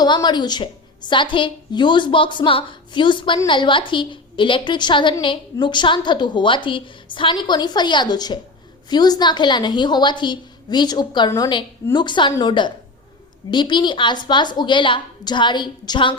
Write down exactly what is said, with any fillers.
જોવા મળ્યું છે। સાથે યુઝ બોક્સમાં ફ્યુઝ પણ નલવાથી ઇલેક્ટ્રિક સાધનને નુકસાન થતું હોવાથી સ્થાનિકોની ફરિયાદો છે। ફ્યુઝ નાખેલા નહીં હોવાથી વીજ ઉપકરણોને નુકસાનનો ડર। ડીપીની આસપાસ ઉગેલા ઝાડી ઝાંખ